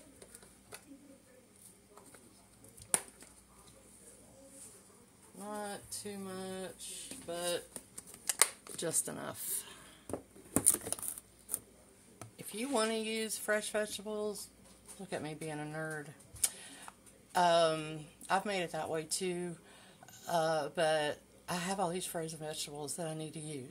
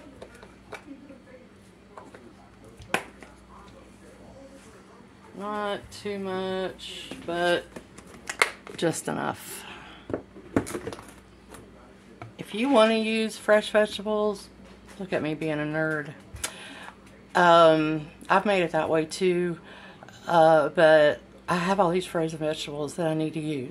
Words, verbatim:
Not too much, but just enough. If you want to use fresh vegetables, look at me being a nerd. Um, I've made it that way too, uh, but I have all these frozen vegetables that I need to use.